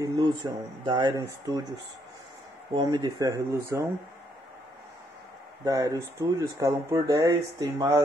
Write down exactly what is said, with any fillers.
Illusion, da Iron Studios. O Homem de Ferro Ilusão, da Aero Studios, escalão por dez, tem